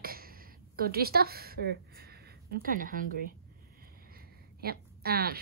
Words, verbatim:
go do stuff, or I'm kind of hungry. Yep. Um,